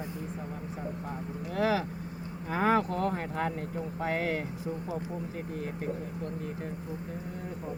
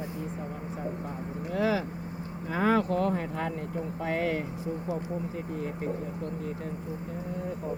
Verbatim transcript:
ที่สวัสดิ์สายฟ้าเด้ออ้าวขอให้ท่านเนี่ยจงไปสู่ความภูมิที่ดีไปเกิดบนดีเดินภูมิเด้อขอ